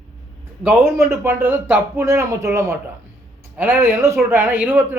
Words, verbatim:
Government பண்ணுறது தப்புன்னு நம்ம சொல்ல மாட்டோம். அதனால் என்ன சொல்கிறாங்கன்னா இருபத்தி